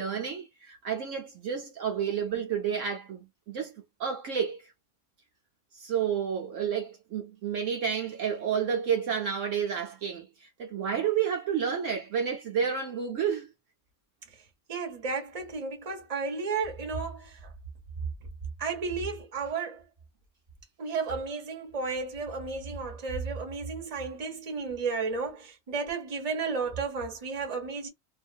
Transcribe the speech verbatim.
learning, I think it's just available today at just a click. So like m- many times, eh, all the kids are nowadays asking that why do we have to learn it when it's there on Google. Yes, that's the thing because earlier, you know, I believe our we have amazing poets, we have amazing authors, we have amazing scientists in India, you know, that have given a lot of us. We have amazing